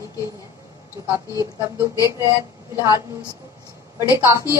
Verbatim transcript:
की है, जो काफ़ी मतलब लोग देख रहे हैं फिलहाल न्यूज़ को, बड़े काफ़ी